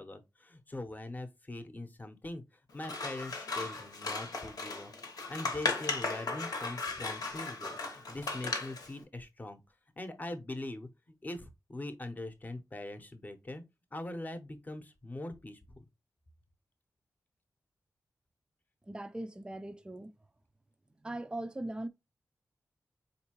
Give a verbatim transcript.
struggle. So when I fail in something, my parents tell me not to give up. And they say learning comes from failure. This makes me feel strong. And I believe if we understand parents better, our life becomes more peaceful. That is very true. I also learned